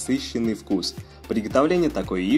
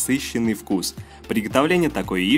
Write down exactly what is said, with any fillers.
насыщенный вкус. Приготовление такой яичницы